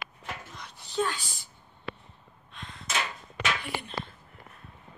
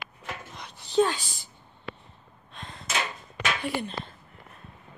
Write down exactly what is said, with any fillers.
Yes! I can...